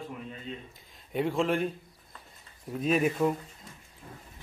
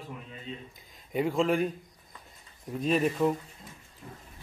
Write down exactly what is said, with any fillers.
सोनी है जी। ये भी खोलो जी जी, ये देखो